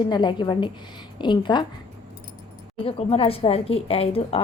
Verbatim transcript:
చిన్న లైక్ ఇవ్వండి. ఇంకా ఇక కుంభరాశి వారికి ఐదు